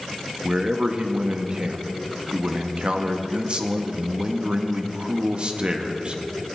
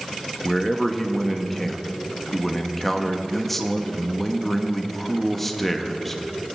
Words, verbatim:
Wherever he went in camp, he would encounter insolent and lingeringly cruel stares,